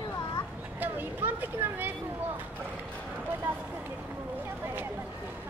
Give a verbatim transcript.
でも一般的な瞑想はこれで預けていくのを